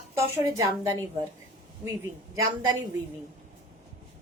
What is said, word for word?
তসরে Jamdani work weaving, Jamdani weaving.